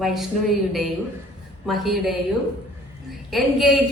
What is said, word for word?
വൈഷ്ണവിയുടെയും മഹിയുടെയും engage